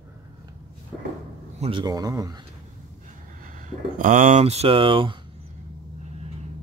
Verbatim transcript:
What is going on? Um, so